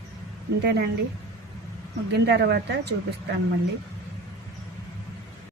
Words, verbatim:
అంతేనండి. మగ్గిన తర్వాత చూపిస్తాను మళ్ళీ.